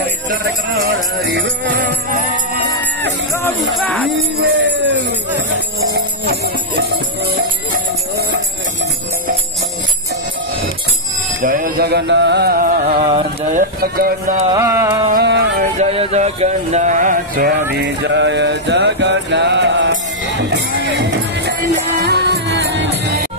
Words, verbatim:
जय जगन्नाथ जय जगन्नाथ जय जगन्नाथ स्वामी जय जगन्नाथ।